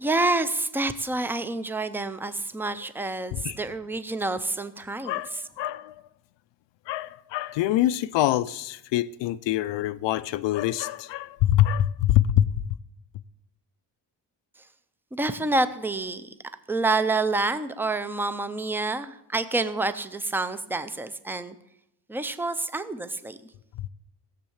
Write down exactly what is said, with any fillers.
Yes, that's why I enjoy them as much as the originals sometimes. Do musicals fit into your rewatchable list? Definitely La La Land or Mamma Mia. I can watch the songs, dances, and visuals endlessly.